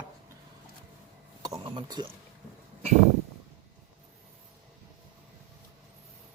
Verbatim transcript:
กล่องน้ำมันเครื่อง